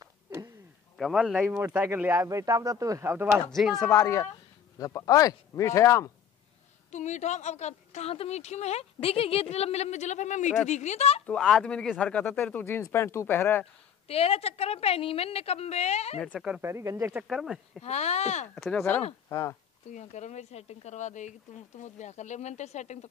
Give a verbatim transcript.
कमल नई मोटरसाइकिल ले आया बेटा। अब तो तू अब तो बस जीन सवारी है। ओए मीठे आम, तू मीठा आम अब कहाँ तो मीठी में है? देखिए ये लंबे लंबे जुल्फ है, मैं मीठी दिख रही तो। तू आदमी की हरकत है तेरी, तू जीन्स पैंट तू पहन रहा है। तेरे चक्कर में पहनी मैंने निकम्बे। मेरे चक्कर पहनी गंजे के चक्कर में? हाँ। अच्छा जो करो, हाँ तू यहाँ करो, मेरी सेटिंग करवा देगी। तुम तुम ब्याह कर ले, मैंने तेरी सेटिंग तो